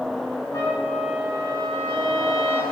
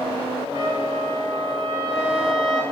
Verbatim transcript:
(no speech)